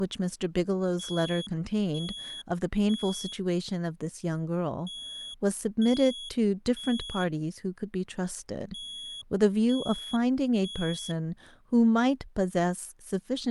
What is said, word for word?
which Mister Bigelow's letter contained of the painful situation of this young girl, was submitted to different parties who could be trusted, with a view of finding a person who might possess sufficient